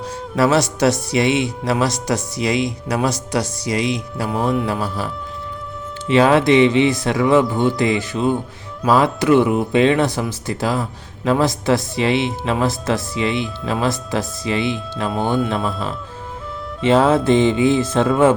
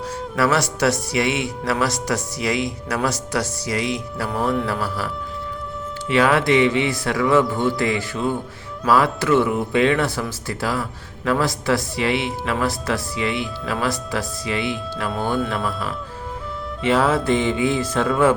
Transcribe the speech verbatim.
నమస్తస్యై నమస్తస్యై నమస్తస్యై నమో నమః. యా దేవీ సర్వభూతేషు మాతృరూపేణ సంస్థిత నమస్తస్యై నమస్తస్యై నమస్తస్యై నమో నమః. యా దేవీ సర్వ